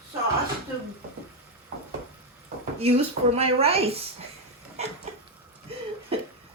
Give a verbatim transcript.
sauce to use for my rice.